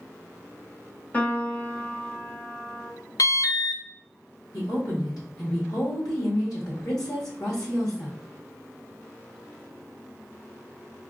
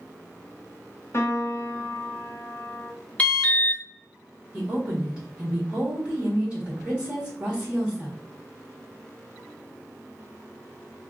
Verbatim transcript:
He opened it, and behold the image of the Princess Graciosa.